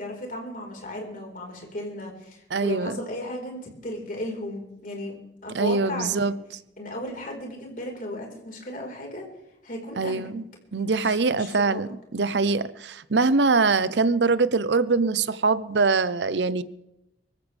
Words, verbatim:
يعرفوا يتعاملوا مع مشاعرنا ومع مشاكلنا، ولو ايوه، حصل اي حاجه انت تلجئي لهم. يعني ايوه، اتوقع ان بالظبط. ان اول حد بيجي في بالك لو وقعتي في مشكله او حاجه هيكون ايوه، اهلك، دي مش حقيقة مش فعلا، صحابك. دي حقيقة. مهما كان درجة القرب من الصحاب، آه، يعني